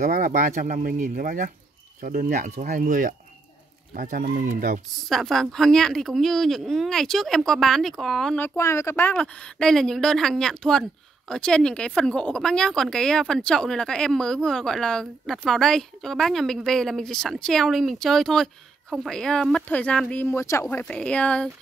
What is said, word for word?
Các bác là ba trăm năm mươi nghìn các bác nhé. Cho đơn nhạn số hai mươi ạ. ba trăm năm mươi nghìn đồng. Dạ vâng, hoàng nhạn thì cũng như những ngày trước em có bán thì có nói qua với các bác là đây là những đơn hàng nhạn thuần ở trên những cái phần gỗ các bác nhá. Còn cái phần chậu này là các em mới vừa gọi là đặt vào đây cho các bác nhà mình về là mình chỉ sẵn treo lên mình chơi thôi. Không phải uh, mất thời gian đi mua chậu hay phải uh,